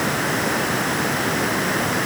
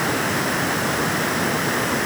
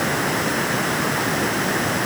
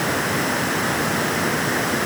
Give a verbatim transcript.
(no speech)